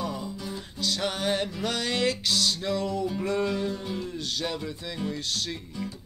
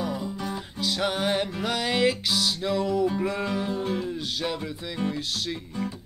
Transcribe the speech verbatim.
Time like snow blurs everything we see.